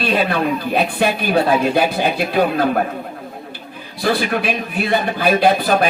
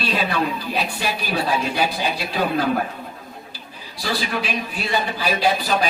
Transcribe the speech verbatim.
है नाउन की, एक्जैक्टली बता दिया, that's adjective of number. So student, these are the five types of